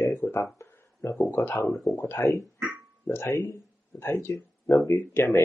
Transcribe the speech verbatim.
Giới của tâm nó cũng có thân, nó cũng có thấy, nó thấy, nó thấy chứ, nó biết cha mẹ